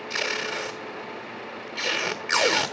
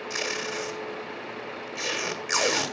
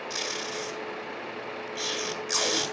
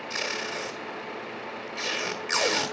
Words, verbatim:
(no speech)